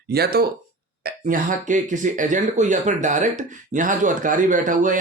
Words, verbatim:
या तो यहाँ के किसी एजेंट को या फिर डायरेक्ट यहाँ जो अधिकारी बैठा हुआ है